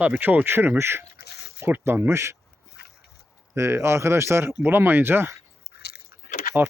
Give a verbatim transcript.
Tabii çoğu çürümüş, kurtlanmış. Ee, arkadaşlar bulamayınca artık